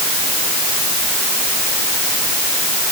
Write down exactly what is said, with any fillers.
(no speech)